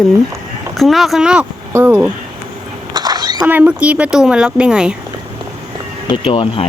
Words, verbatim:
ข้างนอกข้างนอกเออทำไมเมื่อกี้ประตูมันล็อกได้ไงตัวโจรหาย